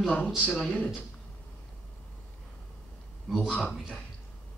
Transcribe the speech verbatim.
לרוץ אל הילד. מאוחר מדי.